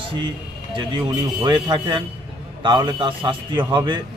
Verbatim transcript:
দোষী যদি উনি হয়ে থাকেন তাহলে তার শাস্তি হবে।